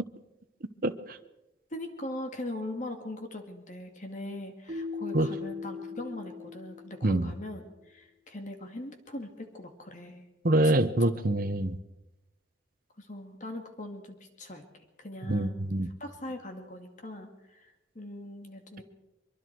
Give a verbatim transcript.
그니까 걔네 얼마나 공격적인데 걔네 거기 그렇지. 가면 난 구경만 했거든. 근데 거기 음, 가면 걔네가 핸드폰을 뺏고 막 그래. 그래, 진짜. 그렇다네. 그래서 나는 그거는 좀 비추할게. 그냥 음, 삼 박 사 일 가는 거니까 음, 요즘에